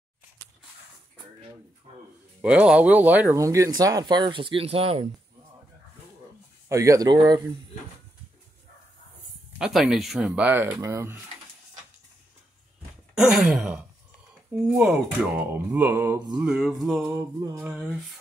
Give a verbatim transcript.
Well, I will later. We're gonna get inside first. Let's get inside. Oh, you got the door open? Yeah. That thing needs trimmed bad, man. Welcome, love, live, love, life.